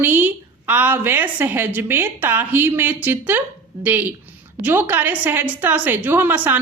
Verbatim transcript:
आवे सहज में ताही में चित दे। जो कार्य सहजता से, जो हम आसान